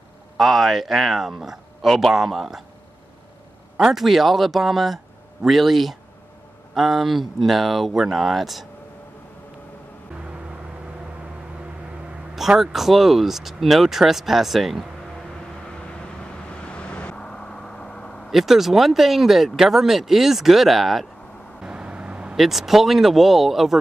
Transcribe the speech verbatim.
I am Obama. Aren't we all Obama? Really? Um, no, we're not. Park closed. No trespassing. If there's one thing that government is good at, it's pulling the wool over